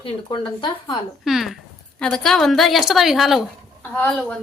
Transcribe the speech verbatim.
ಹಿಂಡ್ಕೊಂಡಂತ ಹಾಲು ಅದಕ್ಕ ಒಂದ ಎಷ್ಟದಾವ ಈಗ ಹಾಲು ಹಾಲು